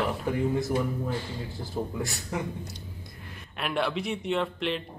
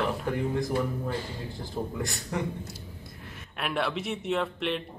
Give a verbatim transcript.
After you miss one move, I think it's just hopeless. And uh, Abhijit, you have played